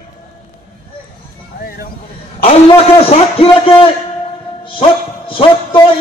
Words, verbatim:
আল্লাহকে সাক্ষী রেখে সত্য